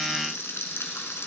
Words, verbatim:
(no speech)